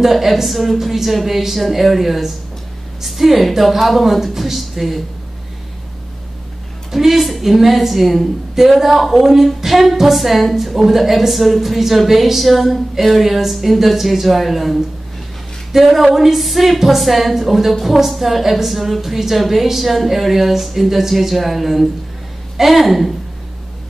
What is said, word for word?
the absolute preservation areas. Still, the government pushed it. Please imagine there are only ten percent of the absolute preservation areas in the Jeju Island. There are only three percent of the coastal absolute preservation areas in the Jeju Island. And